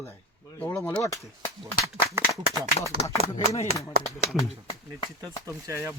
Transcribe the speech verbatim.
एवढं मला वाटते. खूप छान. बाकीचं काही नाही. निश्चितच तुमच्या या